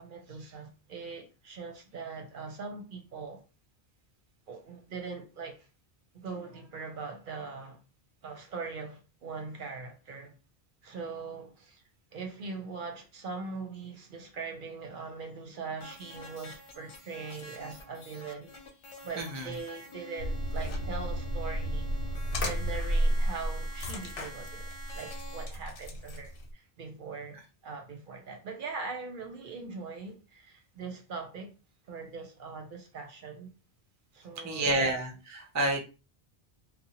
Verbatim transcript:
Medusa. It shows that uh, some people didn't like go deeper about the uh, story of one character. So if you watch some movies describing uh, Medusa, she was portrayed as a villain, but Mhm. they didn't like tell a story or narrate how she became a villain, like what happened to her before uh, before that. But yeah, I really enjoyed this topic or this uh, discussion. So Yeah, I